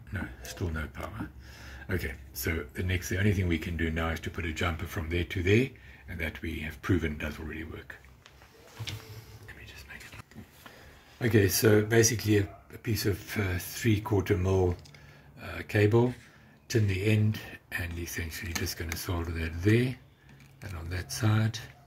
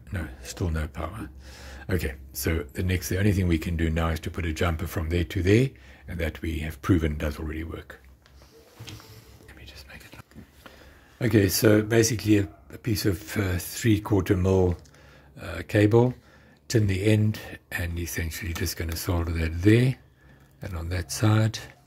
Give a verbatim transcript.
No, still no power. Okay, so the next, the only thing we can do now is to put a jumper from there to there, and that we have proven does already work. Let me just make it. Okay, so basically a, a piece of uh, three-quarter mil uh, cable, tin the end, and essentially just going to solder that there, and on that side,